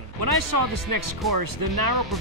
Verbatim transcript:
When I saw this next course, the narrow